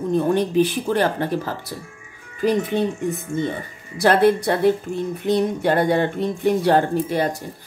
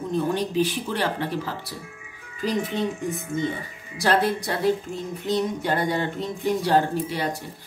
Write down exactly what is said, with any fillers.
উনি অনেক বেশি করে আপনাকে ভাবছেন। Twin flame is near. যাদের যাদের টুইন ফ্লেম, যারা যারা টুইন ফ্লেম জার্নিতে আছেন,